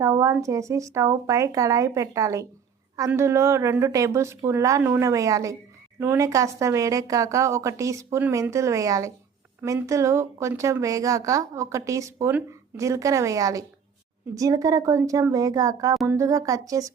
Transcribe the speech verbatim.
Stove on చేసి stove పై కడాయి పెట్టాలి. అందులో రెండు టేబుల్ స్పూన్ల నూనె వేయాలి. నూనె కాస్త వేడెక్కాక ఒక టీ స్పూన్ మెంతులు వేయాలి. మెంతులు కొంచెం వేగాక ఒక టీ స్పూన్ జీలకర్ర వేయాలి. జీలకర్ర కొంచెం వేగాక ముందుగా కట్ చేసి